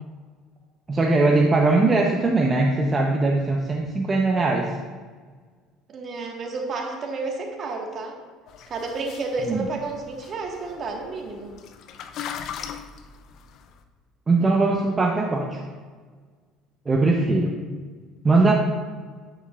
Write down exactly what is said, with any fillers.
Só que aí eu vou ter que pagar o ingresso também, né? Que você sabe que deve ser uns cento e cinquenta reais. É, mas o parque também vai ser caro, tá? Cada brinquedo aí você vai pagar uns vinte reais pra andar, no mínimo. Então vamos pro parque aquático. Eu prefiro. Manda